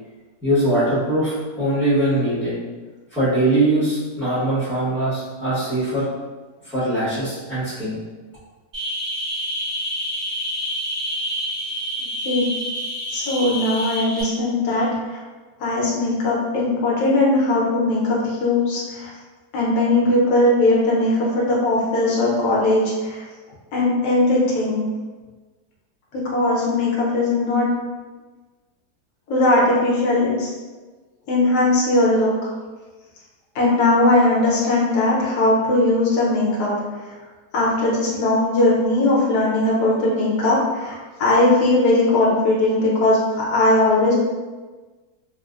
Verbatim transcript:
Use waterproof only when needed. For daily use, normal formulas are safer for lashes and skin. Okay, so now I understand that why is makeup important and how to makeup use. And many people wear the makeup for the office or college and everything because makeup is not to the artificial, it's enhance your look. And now I understand that how to use the makeup. After this long journey of learning about the makeup, I feel very confident because I always